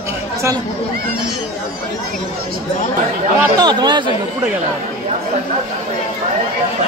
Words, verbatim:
चल आता होता माझ्या पुढे गेला